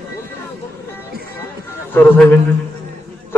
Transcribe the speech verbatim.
सरसाहेब